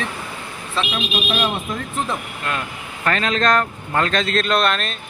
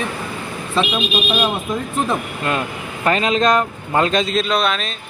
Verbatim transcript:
చట్టం కొత్తగా వస్తుంది, చూద్దాం. ఫైనల్గా మల్కాజ్గిరిలో కానీ